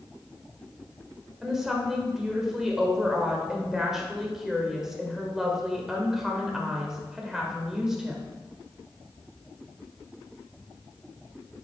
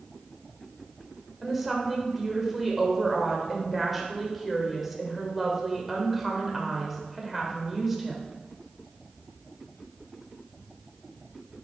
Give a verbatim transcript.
And the something beautifully overawed and bashfully curious in her lovely, uncommon eyes had half amused him.